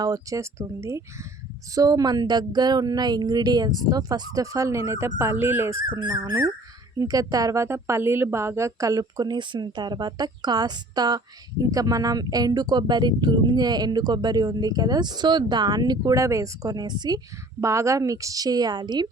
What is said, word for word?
వచ్చేస్తుంది. సో మన దగ్గర ఉన్న ఇంగ్రీడియంట్స్తో ఫస్ట్ ఆఫ్ ఆల్ నేనైతే పల్లీలు వేసుకున్నాను. ఇంకా తర్వాత పల్లీలు బాగా కలుపుకునేసిన తర్వాత కాస్త ఇంకా మనం ఎండు కొబ్బరి తురిమిన ఎండు కొబ్బరి ఉంది కదా, సో దాన్ని కూడా వేసుకొనేసి బాగా మిక్స్ చేయాలి.